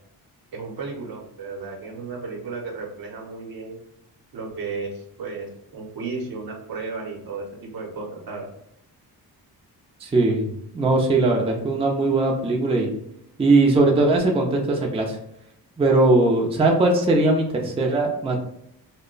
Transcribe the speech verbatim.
es un película, de verdad que es una película que refleja muy bien lo que es pues un juicio, unas pruebas y todo ese tipo de cosas, ¿sabes? Sí, no, sí, la verdad es que es una muy buena película y, y sobre todo en ese contexto, esa clase. Pero, ¿sabes cuál sería mi tercera, ma-